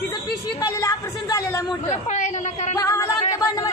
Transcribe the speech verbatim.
तिचं पिशवी खाल्लेलं ऑपरेशन झालेलं आहे मोठं.